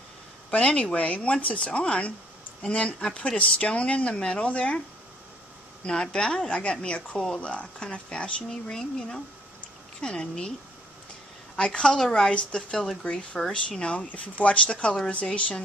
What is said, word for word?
But anyway, once it's on, and then I put a stone in the middle there. Not bad. I got me a cool uh, kind of fashiony ring, you know. Kind of neat. I colorized the filigree first, you know. If you've watched the colorization